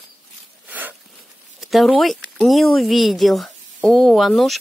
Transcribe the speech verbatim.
Второй не увидел. О, а ножка